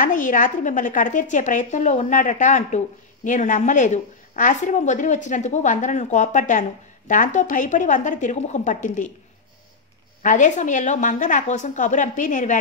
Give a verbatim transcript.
అన్న ఈ రాత్రి మిమ్మల్ని కడతీర్చే ప్రయత్నంలో ఉన్నాడట అంటూ. నేను నమ్మలేదు. ఆశ్రమం వదిలి వచ్చినందుకు వందనను కోప్పడ్డాను. దాంతో భయపడి వందన తిరుగుముఖం పట్టింది. అదే సమయంలో మంగ నా కోసం కబురంపి నేను